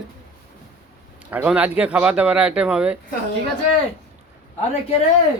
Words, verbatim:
এখন আজকে খাবার দাবার আইটেম হবে। ঠিক আছে। আরে কে রে?